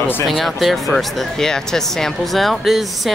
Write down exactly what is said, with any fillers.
Little thing out there for us to, yeah, test samples out. It is